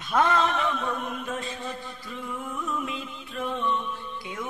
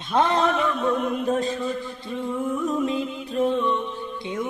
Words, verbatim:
ভালো মন্দ শত্রু মিত্র কেউ